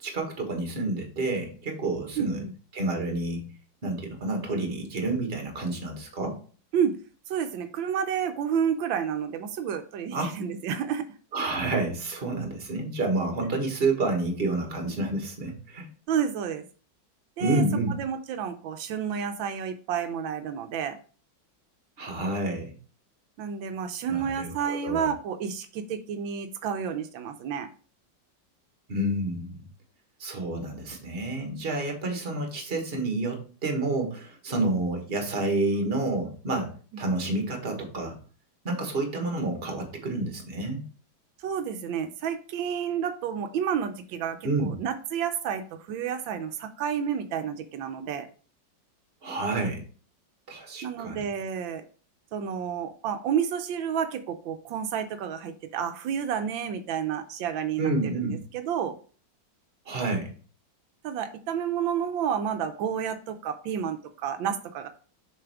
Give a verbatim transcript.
近くとかに住んでて、結構すぐうんうん。手軽に、なんていうのかな、取りに行けるみたいな感じなんですか？うん、そうですね。車でごふんくらいなので、もうすぐ取りに行けあ、るんですよ。はい、そうなんですね。じゃあ、まあ、ほんとにスーパーに行くような感じなんですね。そうですそうです。うんうで、そこでん。もちろんこう旬の野菜をいっぱいもらえるので、はい。なんで、まあ、旬の野なるほ菜はど。こう意識的に使うようにしてますね。うん。そうなんですね。じゃあ、やっぱりその季節によっても、その野菜の、まあ、楽しみ方とか、なんかそういったものも変わってくるんですね。そうですね。最近だともう今の時期が結構うん。夏野菜と冬野菜の境目みたいな時期なので、はい。なの確かに。で、その、あ、お味噌汁は結構こう根菜とかが入ってて、あ、冬だねみたいな仕上がりにうんうなってるんですん。けど、はい。ただ炒め物の方はまだゴーヤとかピーマンとかナスとかが